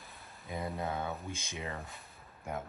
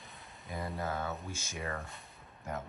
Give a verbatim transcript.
and uh, we share that